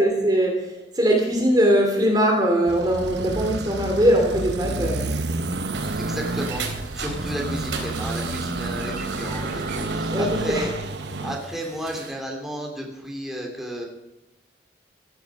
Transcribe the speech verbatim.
C'est, c'est la cuisine euh, flemmard, euh, on n'a pas envie de s'emmerder, alors on fait des pâtes. Euh. Exactement, surtout la cuisine flemmard, la cuisine euh, étudiante. Après, après, moi, généralement, depuis euh, que